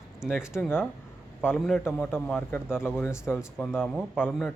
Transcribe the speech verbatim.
Next ఇంకా పల్మినేర్ tomato market ధరల గురించి తెలుసుకుందాము. పల్మినేర్